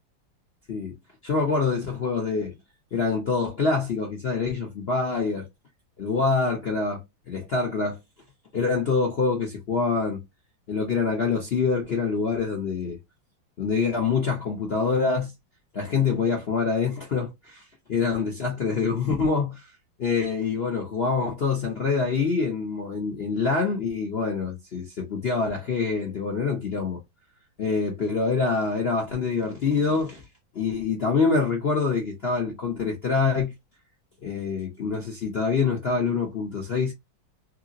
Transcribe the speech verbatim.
Sí. Yo me acuerdo de esos juegos de. Eran todos clásicos, quizás el Age of Empires, el Warcraft, el Starcraft. Eran todos juegos que se jugaban en lo que eran acá los ciber, que eran lugares donde, donde eran muchas computadoras, la gente podía fumar adentro, era un desastre de humo. Eh, y bueno, jugábamos todos en red ahí, en, en, en LAN, y bueno, se, se puteaba a la gente, bueno, era un quilombo. Eh, pero era, era bastante divertido. Y, y también me recuerdo de que estaba el Counter-Strike, eh, que no sé si todavía no estaba el uno punto seis,